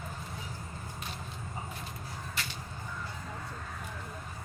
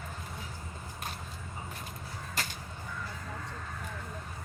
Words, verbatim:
(no speech)